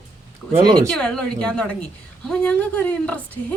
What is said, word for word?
ചെടിക്ക് വെള്ളം ഒഴിക്കാൻ തുടങ്ങി. അപ്പൊ ഞങ്ങൾക്ക് ഒരു ഇൻട്രസ്റ്റ്,